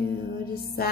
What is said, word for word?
Beautiful.